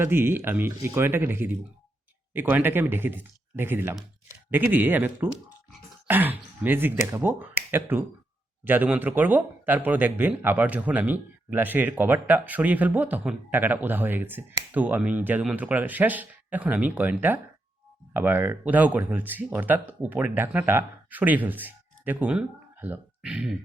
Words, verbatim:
দিয়ে আমি এই কয়েনটাকে ঢেকে দিব। এই কয়েনটাকে আমি ঢেকে দি ঢেকে দিলাম। ঢেকে দিয়ে আমি একটু ম্যাজিক দেখাবো, একটু জাদুমন্ত্র করব। তারপরে দেখবেন আবার যখন আমি গ্লাসের কভারটা সরিয়ে ফেলবো তখন টাকাটা উধাও হয়ে গেছে। তো আমি জাদুমন্ত্র করা শেষ। এখন আমি কয়েনটা আবার উধাও করে ফেলছি, অর্থাৎ উপরের ঢাকনাটা সরিয়ে ফেলছি। দেখুন, হ্যালো।